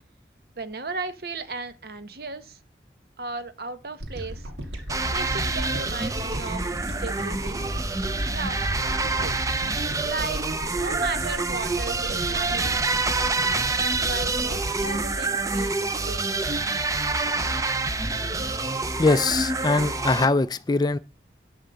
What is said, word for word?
Whenever I feel an- anxious or out of place, nature can remind me of stability, love, and hope. Like, no matter what else is happening around us, my everything will stay safe. Yes, and I have experienced